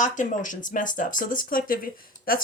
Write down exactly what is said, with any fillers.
locked emotions, messed up. So this collective, that's